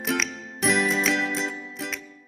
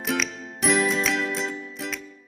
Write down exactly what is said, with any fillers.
(no speech)